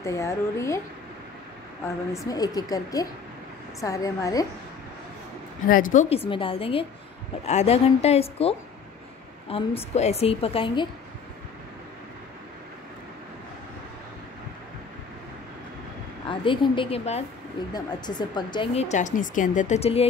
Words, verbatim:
तैयार हो रही है और हम इसमें एक एक करके सारे हमारे राजभोग इसमें डाल देंगे और आधा घंटा इसको हम इसको ऐसे ही पकाएंगे। आधे घंटे के बाद एकदम अच्छे से पक जाएंगे, चाशनी इसके अंदर तक चली आएगी।